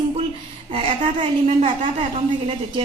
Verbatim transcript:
simple এটা এটা element বা এটা এটা এটম থাকিলে তেতিয়া